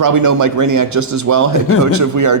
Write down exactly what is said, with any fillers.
probably know Mike Rainiac just as well, head coach of We Are